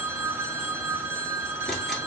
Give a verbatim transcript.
(no speech)